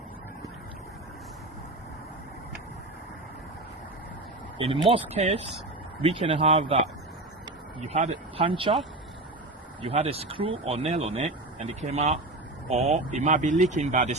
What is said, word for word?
In most cases, we can have that you had a puncture, you had a screw or nail on it and it came out, or it might be leaking by the